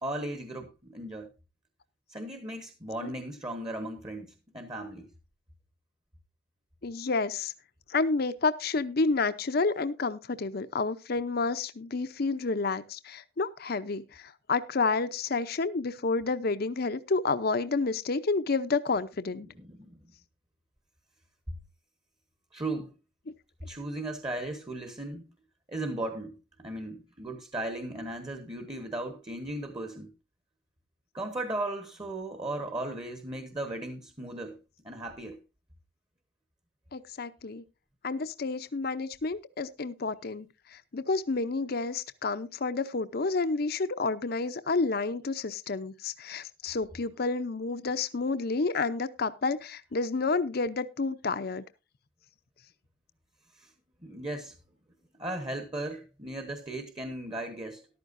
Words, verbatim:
all age group enjoy. Sangeet makes bonding stronger among friends and families. Yes, and makeup should be natural and comfortable. Our friend must be feel relaxed, not heavy. A trial session before the wedding help to avoid the mistake and give the confident. True, choosing a stylist who listen is important. I mean, good styling enhances beauty without changing the person. Comfort also or always makes the wedding smoother and happier. Exactly. And the stage management is important because many guests come for the photos and we should organize a line to systems so people move the smoothly and the couple does not get the too tired. Yes, a helper near the stage can guide guests.